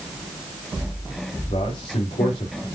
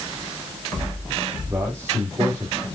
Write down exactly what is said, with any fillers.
Thus, important